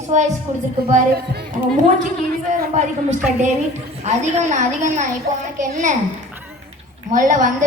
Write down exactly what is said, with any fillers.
Voice கொடுத்துருக்கு பாரு. உங்க மூச்சுக்கு இதுவே ரொம்ப அதிகம் மிஸ்டர் டேவிட். அதிகம் தான் அதிகம் தான். இப்போ உனக்கு என்ன முதல்ல வந்து